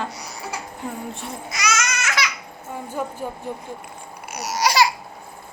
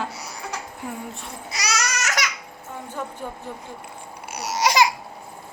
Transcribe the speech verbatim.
झोप झोप झोप झोप